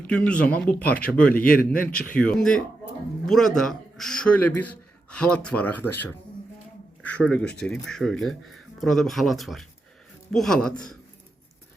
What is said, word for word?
Döktüğümüz zaman bu parça böyle yerinden çıkıyor. Şimdi burada şöyle bir halat var arkadaşlar. Şöyle göstereyim. Şöyle. Burada bir halat var. Bu halat